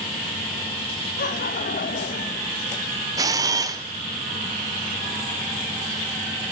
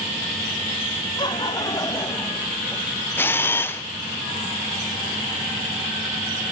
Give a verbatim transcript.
(no speech)